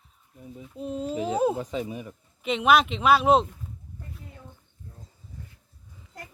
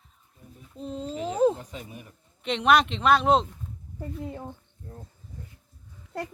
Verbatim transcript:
โอ้ว่าใส่มือหรอกเก่งมากเก่งมากลูก